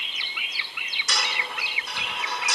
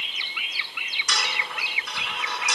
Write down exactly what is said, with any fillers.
(no speech)